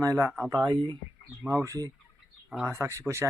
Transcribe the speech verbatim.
आता आई मावशी साक्षीपाशी